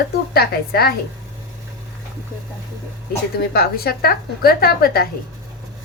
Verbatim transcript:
तूप टाकायचं आहे. इथे तुम्ही पाहू शकता कुकर तापत आहे.